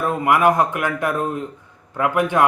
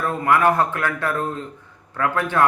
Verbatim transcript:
మానవ హక్కులు అంటారు, ప్రపంచం